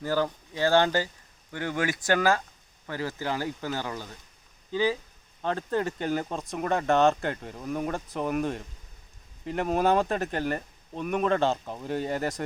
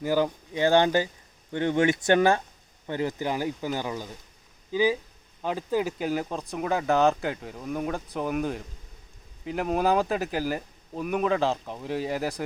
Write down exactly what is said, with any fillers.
നിറം ഏതാണ്ട് ഒരു വെളിച്ചെണ്ണ പരുവത്തിലാണ് ഇപ്പം നിറമുള്ളത്. ഇനി അടുത്ത എടുക്കലിന് കുറച്ചും കൂടെ ഡാർക്കായിട്ട് വരും, ഒന്നും കൂടെ ചുവന്ന് വരും. പിന്നെ മൂന്നാമത്തെ എടുക്കലിന് ഒന്നും കൂടെ ഡാർക്കാവും, ഒരു ഏകദേശം